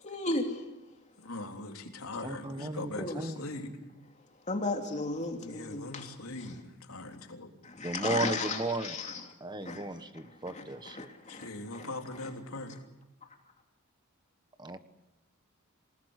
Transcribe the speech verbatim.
Oh, look, she's tired. Just go back to sleep. I'm about to. Yeah, go to sleep. Tired. Good morning, good morning. I ain't going to sleep. Fuck that shit. Shit, you gonna pop another perk? Oh.